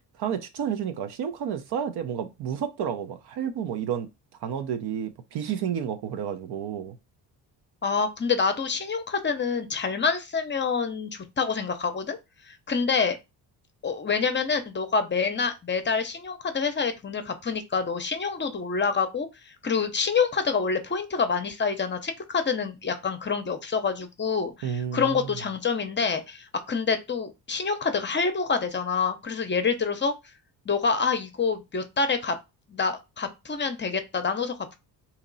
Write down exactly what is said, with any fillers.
사람들이 추천해주니까 신용카드 써야 돼. 뭔가 무섭더라고. 막 할부 뭐 이런 단어들이 막 빚이 생긴 것 같고 그래가지고. 아, 근데 나도 신용카드는 잘만 쓰면 좋다고 생각하거든? 근데, 어, 왜냐면은 너가 매나, 매달 신용카드 회사에 돈을 갚으니까 너 신용도도 올라가고, 그리고 신용카드가 원래 포인트가 많이 쌓이잖아. 체크카드는 약간 그런 게 없어가지고, 그런 것도 음, 장점인데, 아, 근데 또 신용카드가 할부가 되잖아. 그래서 예를 들어서, 너가, 아, 이거 몇 달에 갚, 나, 갚으면 되겠다. 나눠서 갚,